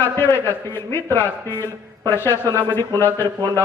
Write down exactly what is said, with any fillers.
नातेवाईक असतील, मित्र असतील, प्रशासनामध्ये कुणाला तरी फोन